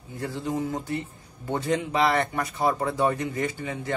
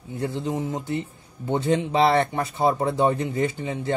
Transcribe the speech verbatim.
নিজের যদি উন্নতি বোঝেন বা এক মাস খাওয়ার পরে দশ দিন রেস্ট নেন যে